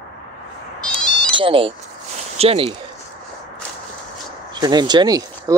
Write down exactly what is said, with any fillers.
Jenny. Jenny. Is your name Jenny? Hello.